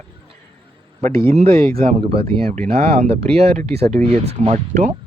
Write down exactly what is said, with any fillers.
but இந்த எக்ஸாமுக்கு பார்த்தீங்க அப்படின்னா அந்த ப்ரியாரிட்டி சர்டிஃபிகேட்ஸ்க்கு மட்டும்